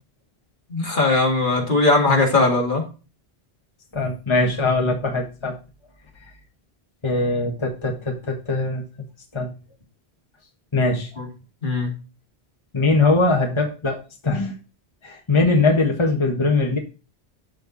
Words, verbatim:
لا يا عم، ما تقول يا عم حاجة سهلة والله. استنى ماشي هقول لك واحد سهل. إيه، تا- تا- تا- تا- تا- استنى. ماشي. امم مين هو هداف لا استنى. مين النادي اللي فاز بالبريمير ليج